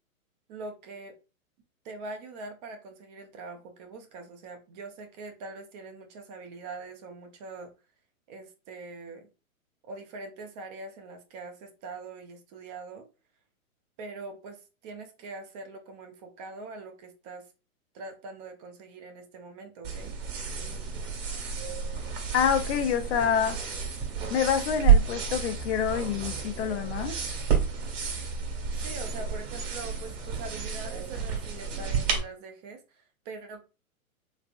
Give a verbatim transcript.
lo que te va a ayudar para conseguir el trabajo que buscas. O sea, yo sé que tal vez tienes muchas habilidades o mucho, este, o diferentes áreas en las que has estado y estudiado, pero pues tienes que hacerlo como enfocado a lo que estás tratando de conseguir en este momento, ¿ok? Ah, ok, o sea, me baso en el puesto que quiero y quito lo demás. Sí, o sea, por ejemplo, pues tus habilidades es decir, está bien que las dejes, pero